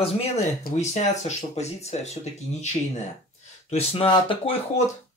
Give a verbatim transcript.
Размены выясняется, что позиция все-таки ничейная. То есть на такой ход